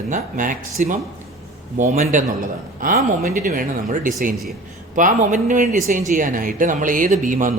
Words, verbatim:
എന്ന maximum moment എന്നുള്ളതാണ്. ആ മൊമെൻറ്റിന് വേണം നമ്മൾ ഡിസൈൻ ചെയ്യാൻ. അപ്പോൾ ആ മൊമെൻറ്റിന് വേണ്ടി ഡിസൈൻ ചെയ്യാനായിട്ട് നമ്മൾ ഏത് ബീമാന്ന്